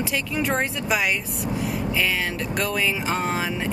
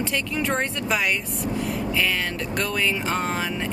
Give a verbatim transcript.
Taking Jory's advice and going on